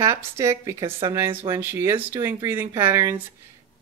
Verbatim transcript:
chapstick, because sometimes when she is doing breathing patterns,